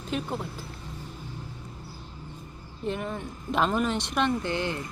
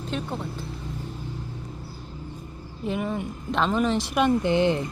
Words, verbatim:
필 것 같아. 얘는 나무는 실한데